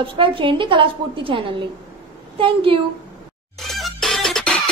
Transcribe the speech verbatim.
Subscribe చేయండి Kalasphurthi channel ని. Thank you.